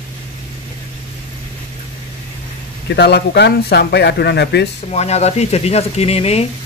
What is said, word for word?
Kita lakukan sampai adonan habis semuanya. Tadi jadinya segini ini.